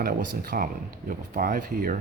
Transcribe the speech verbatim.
That wasn't common. You have a five here,